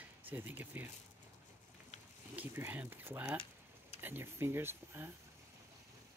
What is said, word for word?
See, I think if you, you keep your hand flat and your fingers flat,